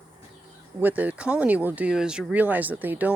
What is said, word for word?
what the colony will do is realize that they don't